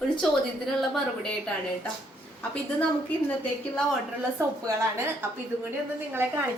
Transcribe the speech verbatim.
ഒരു ചോദ്യത്തിനുള്ള മറുപടി ആയിട്ടാണ് കേട്ടോ. അപ്പൊ ഇത് നമുക്ക് ഇന്നത്തേക്കുള്ള ഓർഡറുള്ള സോപ്പുകളാണ്. അപ്പൊ ഇതും കൂടി ഒന്ന് നിങ്ങളെ കാണിച്ചു